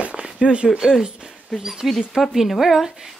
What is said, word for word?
Who's your, who's, who's the sweetest puppy in the world?